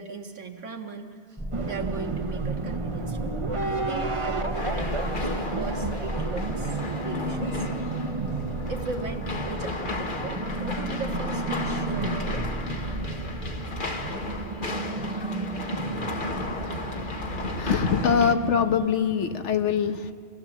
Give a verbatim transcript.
instant ramen, they are going to make a convenience store. Because it looks delicious. If we went to Japan, it would be the first dish. Uh, probably I will